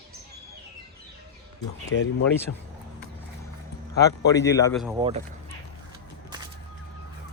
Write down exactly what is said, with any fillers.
કેરી મળી છે, હાક પડી જઈ લાગે છે સો ટકા.